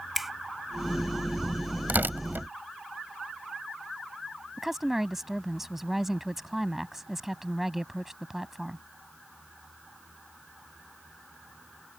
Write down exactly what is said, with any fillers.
The customary disturbance was rising to its climax as Captain Wragge approached the platform.